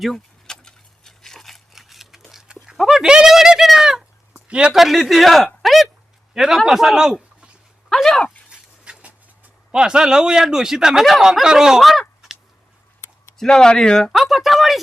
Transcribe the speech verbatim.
જો બાપા બે લેવાની હતી ને એક જ લીધી હે અરે એનો પાછા લઉં હાલ્યો પાછા લઉં યાર ડોશી તમે તો કામ કરો ચલા વારી હે આ પચાવાળી